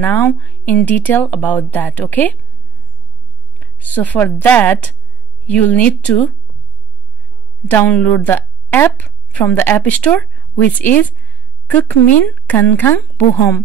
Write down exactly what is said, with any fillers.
now in detail about that. Okay, so for that you'll need to download the app from the App Store, which is Kukmin Kankang Buhom.